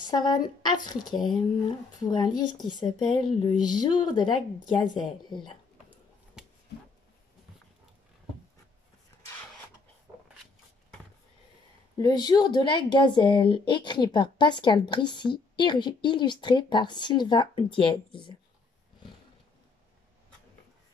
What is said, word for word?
Savane africaine pour un livre qui s'appelle Le jour de la gazelle. Le jour de la gazelle, écrit par Pascal Brissy, illustré par Sylvain Diez.